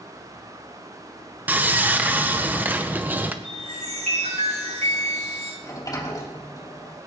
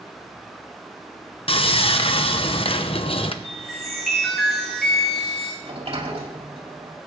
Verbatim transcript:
(no speech)